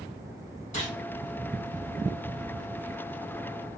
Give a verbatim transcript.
(no speech)